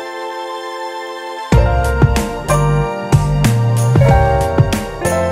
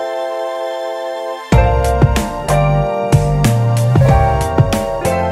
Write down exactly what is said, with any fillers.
(no speech)